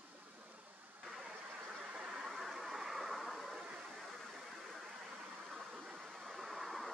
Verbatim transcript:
(no speech)